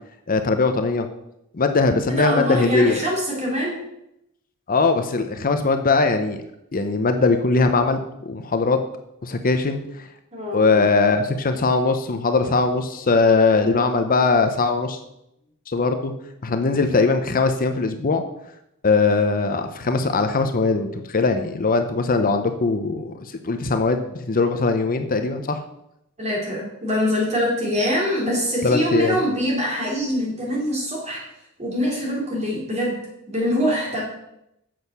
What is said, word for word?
آآ تربية وطنية، مادة إيه باسميها ده المادة الله! يعني الهندية. خمسة كمان! آه، بس ال الخَمَس مواد بقى يعني يعني المادة بيكون ليها معمل ومحاضرات وسكاشن آه. وsection ساعة ونُص، محاضرة ساعة ونُص، المعمل بقى ساعة ونُص برضه، إحنا بننزل تقريبًا خَمَس أيام في الأسبوع آآ في خَمَس على خَمَس مواد، أنتِ متخيّلة يعني اللي هو أنتم مثلًا لو عندكم ست قولي تِسَع مواد بتنزلوا مثلًا يومين تقريبًا صح؟ تلاتة، بانزل تلات أيام بس في تلات يوم أيام. منهم بيبقى حقيقي من تمانية الصبح وبنقفل باب الكلية بجد، بنروح طب